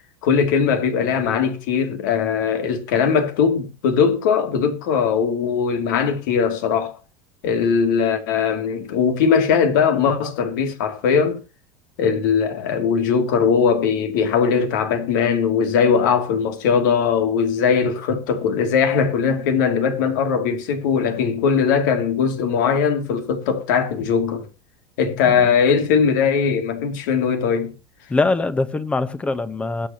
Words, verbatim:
كل كلمة بيبقى لها معاني كتير. آه الكلام مكتوب بدقة بدقة والمعاني كتيرة الصراحة. ال- آم، وفي مشاهد بقى ماستر بيس حرفيا. ال- والجوكر وهو بي- بيحاول يخدع باتمان، وازاي وقعه في المصيادة، وازاي الخطة، كل ازاي احنا كلنا فهمنا ان باتمان قرب يمسكه، لكن كل ده كان جزء معين في الخطة بتاعت الجوكر. انت ايه الفيلم ده؟ ايه ما فهمتش منه ايه طيب؟ لا لا، ده فيلم على فكرة. لما